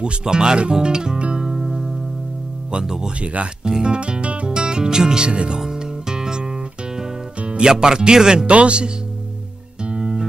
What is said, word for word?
gusto amargo cuando vos llegaste, yo ni sé de dónde. Y a partir de entonces